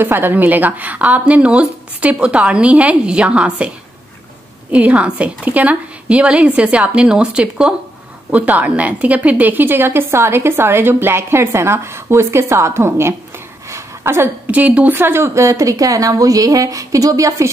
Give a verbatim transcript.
फायदा नहीं मिलेगा। आपने नोज स्ट्रिप उतारनी है यहां से, यहां से, ठीक है ना, ये वाले हिस्से से आपने नोज स्ट्रिप को उतारना है, ठीक है। फिर देखिएगा कि सारे के सारे जो ब्लैक हेड्स है ना वो इसके साथ होंगे। अच्छा जी, दूसरा जो तरीका है ना वो ये है कि जो भी आप फिश